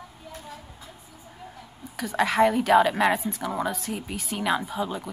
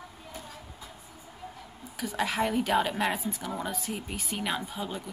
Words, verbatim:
because I highly doubt it Madison's going to want to see, be seen out in public with